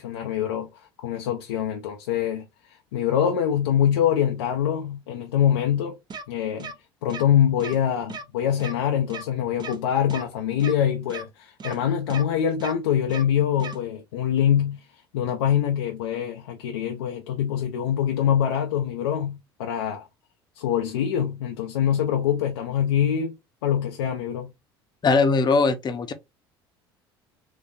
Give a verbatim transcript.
seleccionar mi bro con esa opción. Entonces, mi bro me gustó mucho orientarlo en este momento. Eh, pronto voy a, voy a cenar, entonces me voy a ocupar con la familia y pues, hermano, estamos ahí al tanto. Yo le envío pues un link de una página que puede adquirir pues estos dispositivos un poquito más baratos, mi bro, para su bolsillo. Entonces no se preocupe, estamos aquí para lo que sea, mi bro. Dale, mi bro, este, muchas